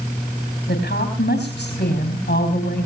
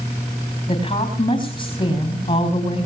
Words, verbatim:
The top must spin all the way